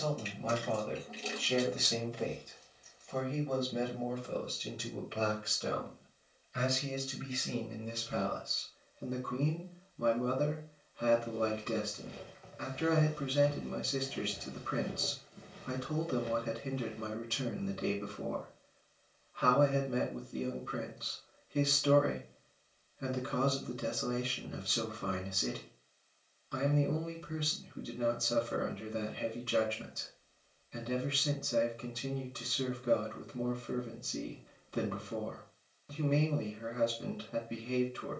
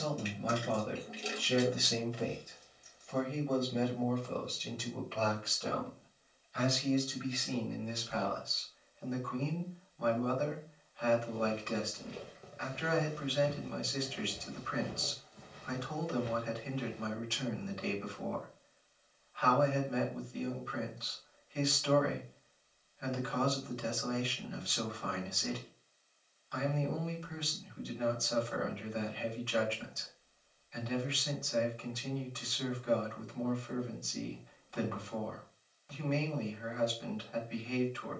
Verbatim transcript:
Tom, my father, shared the same fate, for he was metamorphosed into a black stone, as he is to be seen in this palace, and the Queen, my mother, had the like destiny. After I had presented my sisters to the Prince, I told them what had hindered my return the day before; how I had met with the young Prince, his story, and the cause of the desolation of so fine a city. I am the only person who did not suffer under that heavy judgment, and ever since I have continued to serve God with more fervency than before. Humanely her husband had behaved toward